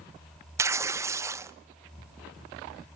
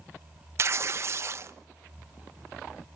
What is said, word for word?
(no speech)